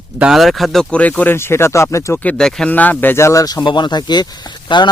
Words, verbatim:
দানাদার খাদ্য ক্রয় করেন সেটা তো আপনি চোখে দেখেন না, ভেজালের সম্ভাবনা থাকে। কারণ